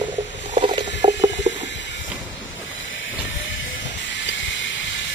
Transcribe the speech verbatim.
(no speech)